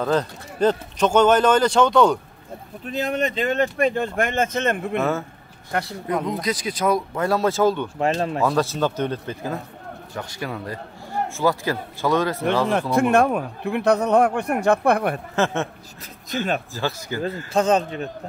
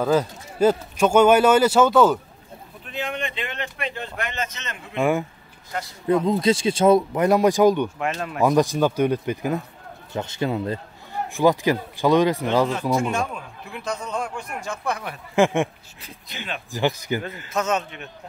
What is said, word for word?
Ara, et ço'qoy vayla-vayla chavotov. Butun yamlar devalatmaydi, o'z baylatchilar bugun. Shashilib qoldi. Bugun kechga chav baylanmay chavildi. Baylanmay. Anda chindab devalatmaydi ekan, ha? Yaxshi ekan anda. Shulat ekan, chalaverasing, rozi qilma. Tunda bu. Tugun tozalab qo'ysang, jatpay qo'yadi. Chindab. Yaxshi ekan. O'zini tozalab yuradi.